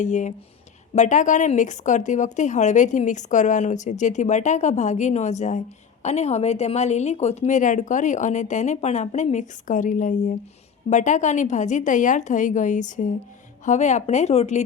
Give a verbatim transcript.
દઈએ। બટાકાને મિક્સ કરતી વખતે હળવેથી મિક્સ કરવાનું છે, જેથી બટાકા ભાગી ન જાય। અને હવે તેમાં લીલી કોથમીર એડ કરી અને તેને પણ આપણે મિક્સ કરી લઈએ। બટાકાની ભાજી તૈયાર થઈ ગઈ છે। હવે આપણે રોટલી